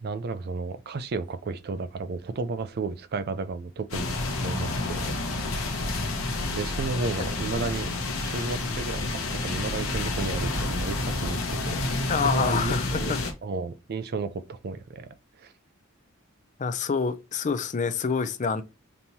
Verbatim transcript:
なんとなくその歌詞を書く人だから、こう言葉がすごい使い方がもう特に思ってて、で、その方がいまだに、それによってぐらいか、いまだに全力にある人もいっぱい見てて、ああ、印象残った本やね。あ、そう、そうですね。すごいですね。あん